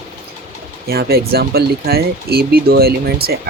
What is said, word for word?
यहाँ पे एग्जाम्पल लिखा है ए बी दो एलिमेंट्स है